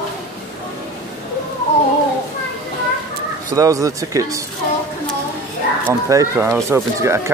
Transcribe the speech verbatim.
So those are the tickets on paper. I was hoping to get a